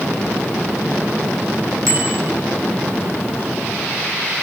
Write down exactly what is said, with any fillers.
(no speech)